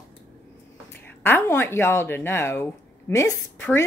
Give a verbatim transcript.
I want y'all to know Miss Prism